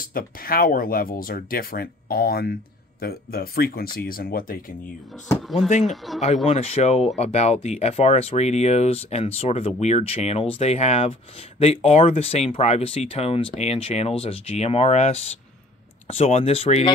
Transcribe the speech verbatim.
the power levels are different on the, the frequencies and what they can use. One thing I want to show about the F R S radios and sort of the weird channels they have, they are the same privacy tones and channels as G M R S. So on this radio,